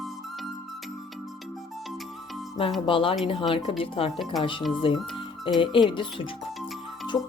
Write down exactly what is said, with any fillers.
Merhabalar, yine harika bir tarifle karşınızdayım. Ee, evde sucuk. Çok